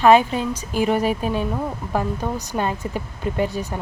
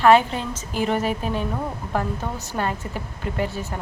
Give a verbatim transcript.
Hi friends, ఈరోజైతే నేను బన్తో snacks అయితే ప్రిపేర్ చేశాను.